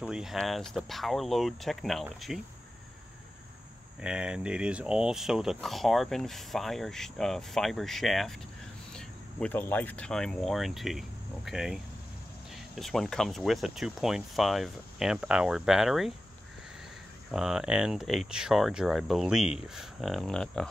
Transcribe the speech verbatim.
actually has the power load technology, and it is also the carbon fire, uh, fiber shaft with a lifetime warranty. Okay, this one comes with a two point five amp hour battery uh, and a charger, I believe. I'm not